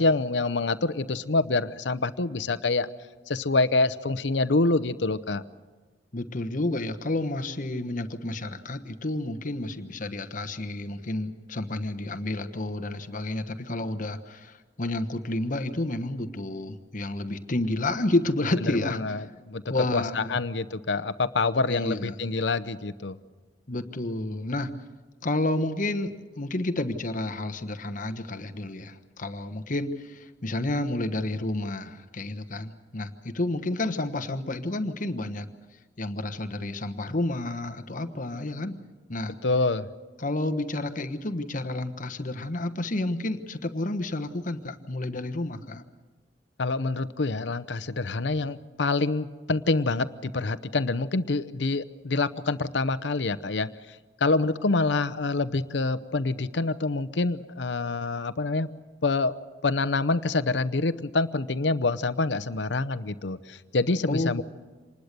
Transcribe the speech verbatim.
Yang yang mengatur itu semua biar sampah tuh bisa kayak sesuai kayak fungsinya dulu gitu loh, Kak. Betul juga ya, kalau masih menyangkut masyarakat itu mungkin masih bisa diatasi, mungkin sampahnya diambil atau dan lain sebagainya. Tapi kalau udah menyangkut limbah itu memang butuh yang lebih tinggi lagi tuh berarti Bener ya. banget, butuh Wah, kekuasaan gitu, Kak, apa, power yang lebih iya. tinggi lagi gitu. Betul. Nah, kalau mungkin mungkin kita bicara hal sederhana aja kali ya dulu ya. Kalau mungkin misalnya mulai dari rumah kayak gitu kan. Nah, itu mungkin kan sampah-sampah itu kan mungkin banyak yang berasal dari sampah rumah atau apa, ya kan? Nah, Betul. kalau bicara kayak gitu, bicara langkah sederhana apa sih yang mungkin setiap orang bisa lakukan, Kak? Mulai dari rumah, Kak. Kalau menurutku ya langkah sederhana yang paling penting banget diperhatikan dan mungkin di di dilakukan pertama kali ya, Kak, ya. Kalau menurutku malah, eee, lebih ke pendidikan atau mungkin, eee, apa namanya, pe penanaman kesadaran diri tentang pentingnya buang sampah nggak sembarangan gitu. Jadi sebisa Oh,